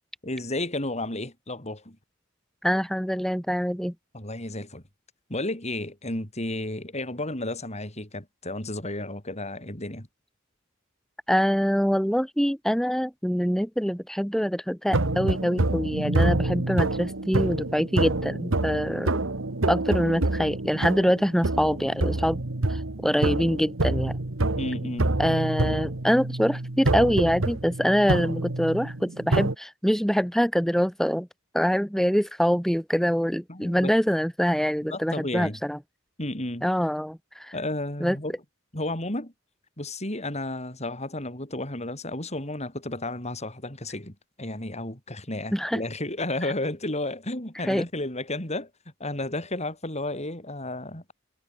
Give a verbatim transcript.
ازيك يا نور؟ عامله ايه الاخبار؟ انا الحمد لله. انت عامل ايه؟ والله زي الفل. بقول لك ايه، انت ايه اخبار المدرسه معاكي؟ كانت وانت صغيره وكده، ايه الدنيا؟ آه والله، انا من الناس اللي بتحب مدرستها قوي قوي قوي. يعني انا بحب مدرستي ودفعتي جدا، آه اكتر مما تتخيل. يعني لحد دلوقتي احنا اصحاب، يعني اصحاب قريبين جدا يعني. امم. آه انا ما كنتش بروح كتير قوي يعني، بس انا لما كنت بروح كنت بحب، مش بحبها كدراسة. بحب يعني صحابي وكده، والمدرسة نفسها يعني ده كنت بحبها الطبيعي. بصراحة. امم. اه. آه بس. هو هو عموما، بصي انا صراحه لما كنت بروح المدرسه، بص هو عموما انا كنت بتعامل معاها صراحه كسجن يعني، او كخناقه من الاخر. انا انت اللي هو انا داخل المكان ده، انا داخل عارفه اللي هو ايه، آه